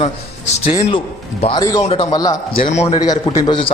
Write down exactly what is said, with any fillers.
శ్రేణులు భారీగా ఉండటం వల్ల జగన్మోహన్ రెడ్డి గారి పుట్టినరోజు